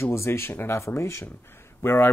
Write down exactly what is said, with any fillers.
visualization and affirmation, where I